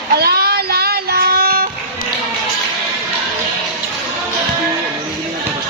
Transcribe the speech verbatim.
Ala, ala, ala.